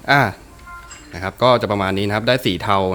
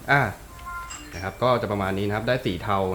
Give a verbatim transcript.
อ่านะครับก็จะประมาณนี้นะครับได้สีเทา